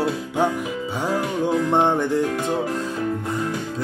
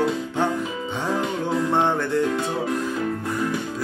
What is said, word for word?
Pa- Paolo maledetto.